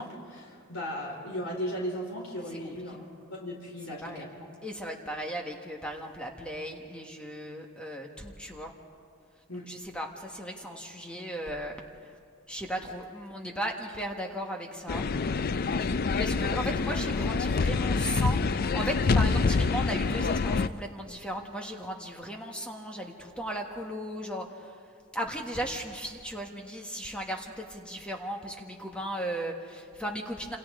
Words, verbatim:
bah, il y aura déjà les enfants qui auront été depuis ça pareil. Et ça va être pareil avec, euh, par exemple, la play, les jeux, euh, tout, tu vois. Donc, je sais pas, ça c'est vrai que c'est un sujet, euh, je sais pas trop, on n'est pas hyper d'accord avec ça. Parce que, en fait, moi j'ai grandi vraiment sans. En fait, par exemple, typiquement, on a eu deux expériences complètement différentes. Moi j'ai grandi vraiment sans, j'allais tout le temps à la colo, genre. Après, déjà, je suis une fille, tu vois, je me dis, si je suis un garçon, peut-être c'est différent, parce que mes copains, euh... enfin, mes copines